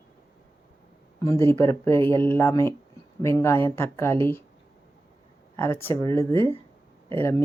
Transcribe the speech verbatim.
முந்திரி பருப்பு எல்லாமே, வெங்காயம், தக்காளி அரைச்ச விழுது இதில்